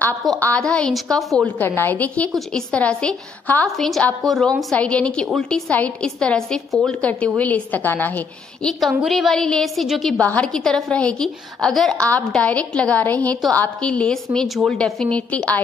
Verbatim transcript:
आपको आधा इंच का फोल्ड करना है। देखिए कुछ इस तरह से हाफ इंच आपको रॉन्ग साइड यानी कि उल्टी साइड इस तरह से फोल्ड करते हुए लेस लगाना है। ये कंगूरे वाली लेस है जो कि बाहर की तरफ रहेगी। अगर आप डायरेक्ट लगा रहे हैं तो आपकी लेस में झोल डेफिनेटली आए